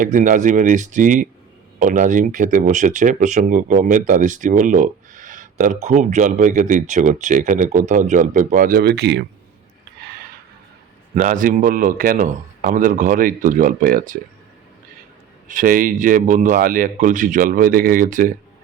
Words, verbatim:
একদিন নাজিমের স্ত্রী ও নাজিম খেতে বসেছে। প্রসঙ্গক্রমে তার স্ত্রী বলল, তার খুব জলপাই খেতে ইচ্ছে করছে, এখানে কোথাও জলপাই পাওয়া যাবে কি? নাজিম বলল, কেন, আমাদের ঘরেই তো জলপাই আছে। সেই যে বন্ধু আলী এক কলসি জলপাই রেখে গেছে,